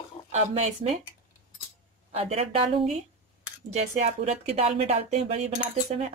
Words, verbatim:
अब मैं इसमें अदरक डालूंगी, जैसे आप उड़द की दाल में डालते हैं बड़ी बनाते समय।